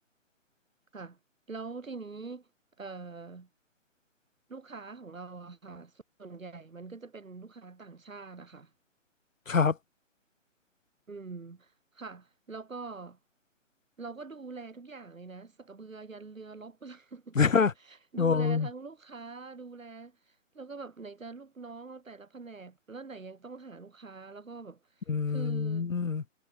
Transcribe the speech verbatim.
ค่ะ แล้วทีนี้ เอ่อ ลูกค้าของเราอะค่ะ ส่วนใหญ่มันก็จะเป็นลูกค้าต่างชาติอะค่ะ ครับ อืม ค่ะ แล้วก็ เราก็ดูแลทุกอย่างเลยนะ สักกะเบือยันเรือรบ เดูแลทั้ออ งลูกค้า ดูแล แล้วก็แบบไหนจะลูกน้องแต่ละแผนก แล้วไหนยังต้องหาลูกค้า แล้วก็แบบ อืคือ ม